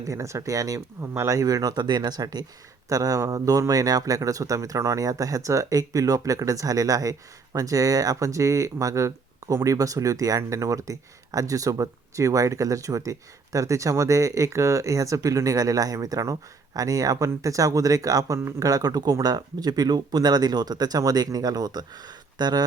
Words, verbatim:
घेण्यासाठी आणि मलाही वेळ नव्हता देण्यासाठी. तर दोन महिने आपल्याकडेच होता मित्रांनो आणि आता ह्याचं एक पिल्लू आपल्याकडे झालेलं आहे. म्हणजे आपण जी मागं कोंबडी बसवली होती अंड्यांवरती आजीसोबत, जी व्हाईट कलरची होती, तर त्याच्यामध्ये एक ह्याचं पिल्लू निघालेलं आहे मित्रांनो. आणि आपण त्याच्या अगोदर एक आपण गळाकटू कोंबडा म्हणजे पिल्लू पुण्याला दिलं होतं, त्याच्यामध्ये एक निघालं होतं. तर